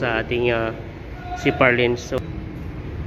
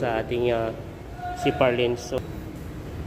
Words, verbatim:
sa ating uh, si Parlin. So